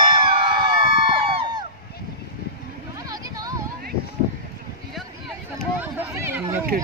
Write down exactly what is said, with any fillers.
Okay.